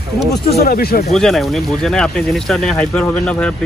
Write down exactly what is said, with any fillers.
বুঝতেছো না বিষয়টা? বুঝে নাই, উনি বুঝে নাই। আপনি জিনিসটা নিয়ে হাইপার হবেন না ভাইয়া।